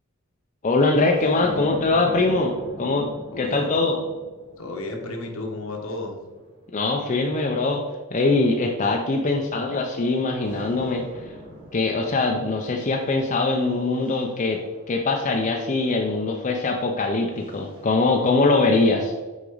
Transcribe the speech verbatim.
Hola Andrés, ¿qué más? ¿Cómo te va, primo? ¿Cómo, qué tal todo? Todo bien, primo, ¿y tú cómo va todo? No, firme, bro. Ey, estaba aquí pensando así, imaginándome que, o sea, no sé si has pensado en un mundo que, ¿qué pasaría si el mundo fuese apocalíptico? ¿Cómo, cómo lo verías?